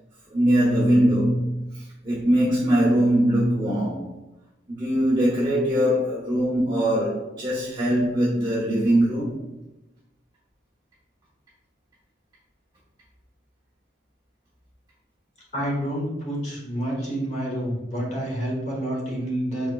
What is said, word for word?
near the window. It makes my room look warm. Do you decorate your room or just help with the living room? I don't put much in my room, but I help a lot in the